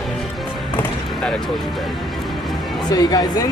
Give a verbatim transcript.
That I told you better. So you guys in?